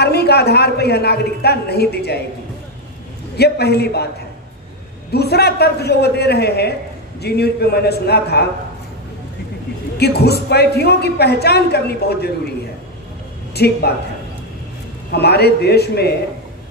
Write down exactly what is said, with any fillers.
धार्मिक आधार पर यह नागरिकता नहीं दी जाएगी। ये पहली बात है। दूसरा तर्क जो वो दे रहे हैं, जी न्यूज पे मैंने सुना था कि घुसपैठियों की पहचान करनी बहुत जरूरी है। ठीक बात है। हमारे देश में